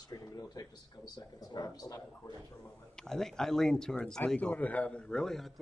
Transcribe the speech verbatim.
streaming, but it'll take just a couple seconds. Okay. We'll have to stop recording for a moment. I think I lean towards legal. I thought it had it really. I thought